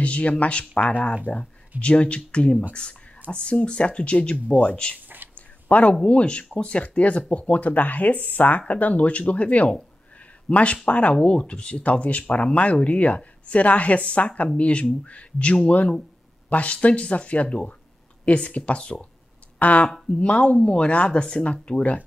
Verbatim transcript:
energia mais parada, de anticlímax, assim um certo dia de bode. Para alguns, com certeza por conta da ressaca da noite do Réveillon. Mas para outros, e talvez para a maioria, será a ressaca mesmo de um ano bastante desafiador, esse que passou. A mal-humorada assinatura